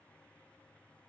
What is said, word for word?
(no speech)